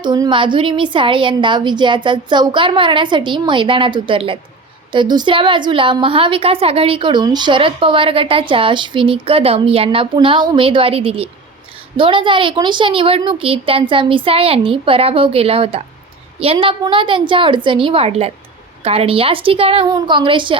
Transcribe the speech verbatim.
माधुरी मिसाळ यंदा विजयाचा चौकार मारण्यासाठी मैदानात उतरल्यात. तर दुसऱ्या बाजूला महाविकास आघाडीकडून शरद पवार गटाच्या अश्विनी कदम यांना पुन्हा उमेदवारी दिली. दोन हजार एकोणीसच्या निवडणुकीत त्यांचा मिसाळ यांनी पराभव केला होता. यंदा पुन्हा त्यांच्या अडचणी वाढल्यात, कारण याच ठिकाणाहून काँग्रेसचे